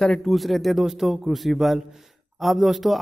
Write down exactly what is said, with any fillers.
सारे टूल्स रहते हैं दोस्तों क्रूसिबल। आप दोस्तों